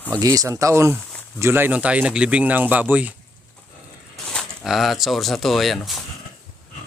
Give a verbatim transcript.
Mag-iisang taon, July nung tayo naglibing ng baboy. At sa oras na to, ayan, oh,